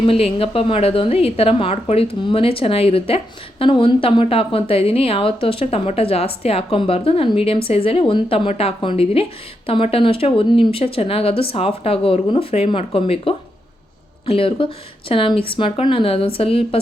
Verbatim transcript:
ಆಮೇಲೆ ಹೆಂಗಪ್ಪ ಮಾಡೋದು ಅಂದರೆ ಈ ಥರ ಮಾಡ್ಕೊಳ್ಳಿ, ತುಂಬಾ ಚೆನ್ನಾಗಿರುತ್ತೆ. ನಾನು ಒಂದು ಟೊಮೊಟೊ ಹಾಕ್ಕೊತಾ ಇದ್ದೀನಿ. ಯಾವತ್ತೂ ಅಷ್ಟೇ ಟೊಮೊಟೊ ಜಾಸ್ತಿ ಹಾಕ್ಕೊಬಾರ್ದು. ನಾನು ಮೀಡಿಯಮ್ ಸೈಜಲ್ಲಿ ಒಂದು ಟೊಮೊಟೊ ಹಾಕ್ಕೊಂಡಿದ್ದೀನಿ. ಟೊಮೊಟೊನೂ ಅಷ್ಟೇ ಒಂದು ನಿಮಿಷ ಚೆನ್ನಾಗಿ ಅದು ಸಾಫ್ಟ್ ಆಗೋವರೆಗೂ ಫ್ರೈ ಮಾಡ್ಕೊಬೇಕು. ಅಲ್ಲಿವರೆಗೂ ಚೆನ್ನಾಗಿ ಮಿಕ್ಸ್ ಮಾಡ್ಕೊಂಡು ನಾನು ಅದೊಂದು ಸ್ವಲ್ಪ